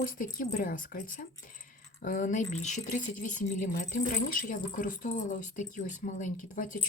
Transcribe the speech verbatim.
Ось такі брязкальця, найбільші тридцять вісім міліметрів. Раніше я використовувала ось такі ось маленькі двадцять